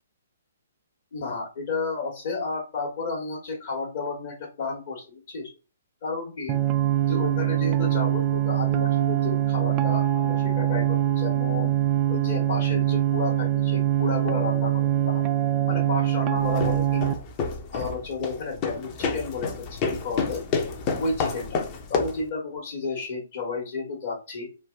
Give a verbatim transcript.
না, এটা আছে। আর তারপরে আমি হচ্ছে খাবার দাবার নিয়ে একটা প্ল্যান করছি, বুঝছিস? কারণ কি, যে ওইখানে যেহেতু যাবো, সেহেতু আদিবাসীদের যে খাবারটা আমরা সেটা ট্রাই করবো। যেমন ওই যে বাঁশের যে কুড়া থাকে, সেই কুড়া গুলা রান্না করে ওরা। মানে বাঁশ রান্না করা বলে কি, আবার হচ্ছে ওদের এখানে ব্যাম্বু চিকেন বলে একটা চিকেন পাওয়া যায়, ওই চিকেনটা। তবে চিন্তা করছি যে সেই জবাই যেহেতু যাচ্ছি,